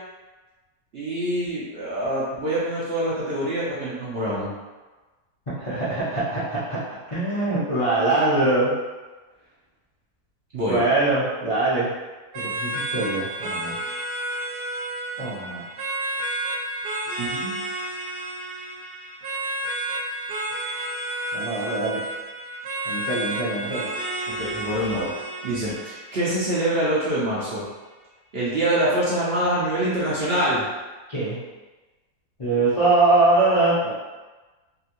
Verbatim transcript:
Y ah, voy a poner todas las categorías hasta que nos moramos. Malandro. Voy. Bueno, dale. Pero sí que estoy esto, ¿no? Oh. No, no, dale, dale. En serio, en serio, en serio. Ok, voy de nuevo. Dice, ¿qué se celebra el ocho de marzo? El Día de las Fuerzas Armadas a nivel internacional. ¿Qué?